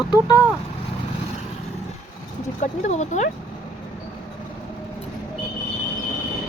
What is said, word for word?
কতটা জিপ কাটনি তো বাবা তোর?